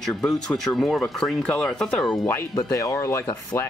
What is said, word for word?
your boots, which are more of a cream color. I thought they were white, but they are like a flat